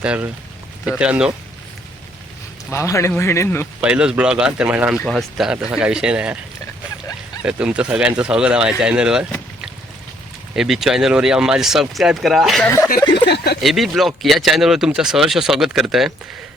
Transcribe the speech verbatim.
तर मित्रांनो, भावा आणि बहिणींनो, पहिलंच ब्लॉग हा, तर मला आमचं हसता तसा काही विषय नाही. तर तुमचं सगळ्यांचं स्वागत आहे माझ्या चॅनलवर. ए बी चॅनलवर या, माझे सबस्क्राईब करा. ए बी ब्लॉग या चॅनलवर तुमचं सहर्ष स्वागत करत आहे.